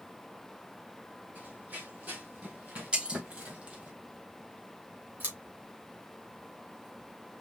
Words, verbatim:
(no speech)